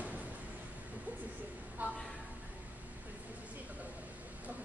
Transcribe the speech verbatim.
继续。好。